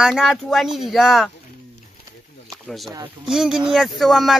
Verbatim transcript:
Anatuwanirira. Yingini ya Sowamala.